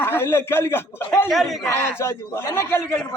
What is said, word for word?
இல்ல கேள்வி என்ன கேள்வி கேள்வி